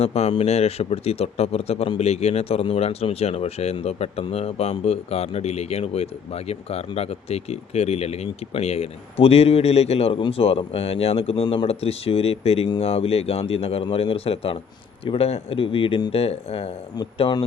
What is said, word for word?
പാമ്പിനെ രക്ഷപ്പെടുത്തി തൊട്ടപ്പുറത്തെ പറമ്പിലേക്ക് തന്നെ തുറന്നു വിടാൻ ശ്രമിച്ചതാണ്. പക്ഷേ എന്തോ പെട്ടെന്ന് പാമ്പ് കാറിൻ്റെ അടിയിലേക്കാണ് പോയത്. ഭാഗ്യം കാറിൻ്റെ അകത്തേക്ക് കയറിയില്ല, അല്ലെങ്കിൽ എനിക്ക് പണിയാകിനെ. പുതിയൊരു വീഡിയോയിലേക്ക് എല്ലാവർക്കും സ്വാഗതം. ഞാൻ നിൽക്കുന്നത് നമ്മുടെ തൃശ്ശൂർ പെരിങ്ങാവിലെ ഗാന്ധി നഗർ എന്ന് പറയുന്ന ഒരു സ്ഥലത്താണ്. ഇവിടെ ഒരു വീടിൻ്റെ മുറ്റമാണ്